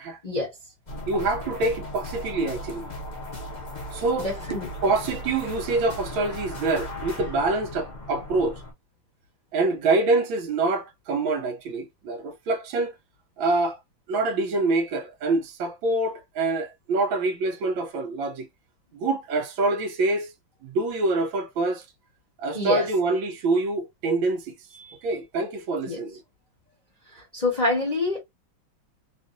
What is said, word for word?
Yes. You have to take it positively actually. So Definitely. positive usage of astrology is there with a balanced ap- approach, and guidance is not command actually. The reflection, uh, not a decision maker, and support and not a replacement of a logic. Good astrology says do your effort first. Astrology Yes. only show you tendencies. Okay, thank you for listening. Yes. So finally,